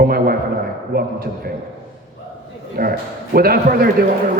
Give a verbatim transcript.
My wife and I, welcome to the family. All right. Without further ado, I'm going to